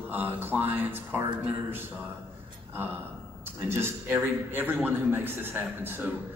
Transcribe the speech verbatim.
uh, clients, partners, uh, uh, and just every everyone who makes this happen. So